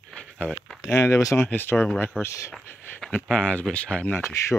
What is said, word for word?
of it. And there were some historic records in the past, which I'm not too sure.